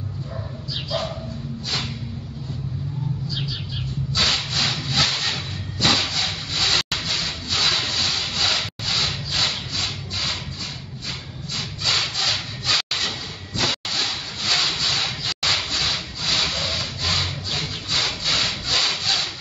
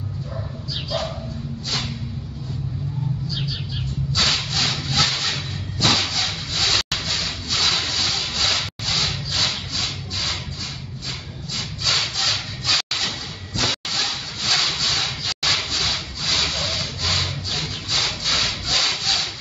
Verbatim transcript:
(no speech)